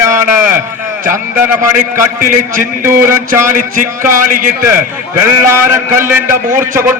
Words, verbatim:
ചന്ദനമണി കട്ടില് ചിന്തൂരം ചാലി ചിക്കാലിയിട്ട് വെള്ളാരം കല്ലിന്റെ മൂർച്ച കൊണ്ട്